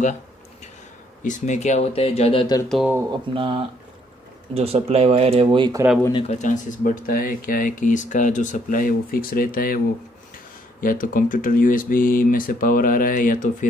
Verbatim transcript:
इसमें क्या होता है, ज़्यादातर तो अपना जो सप्लाई वायर है वही ख़राब होने का चांसेस बढ़ता है। क्या है कि इसका जो सप्लाई है वो फिक्स रहता है, वो या तो कंप्यूटर यूएसबी में से पावर आ रहा है या तो फिर